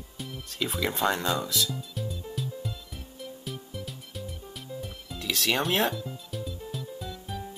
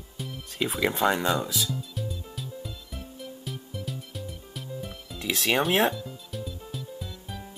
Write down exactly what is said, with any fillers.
See if we can find those. Do you see them yet?